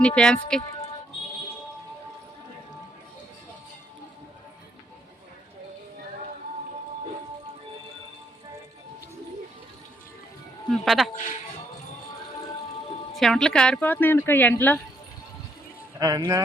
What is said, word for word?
నీ ఫ్యాన్స్కి పద. చెమటలు కారిపోతున్నాయి అనుకో ఎండలో.